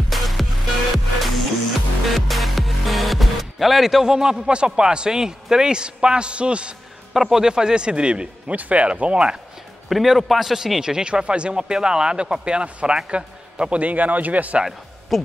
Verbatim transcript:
Galera, então vamos lá para o passo a passo, hein? Três passos para poder fazer esse drible. Muito fera, vamos lá. Primeiro passo é o seguinte, a gente vai fazer uma pedalada com a perna fraca para poder enganar o adversário. Pum,